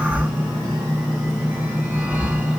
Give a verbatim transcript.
(no speech)